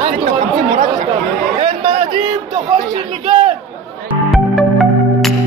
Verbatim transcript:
المناديب تخش اللجان.